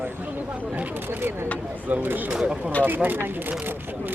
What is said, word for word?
Залишили. Акуратно.